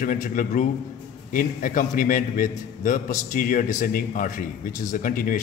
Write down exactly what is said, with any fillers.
ventricular groove in accompaniment with the posterior descending artery, which is the continuation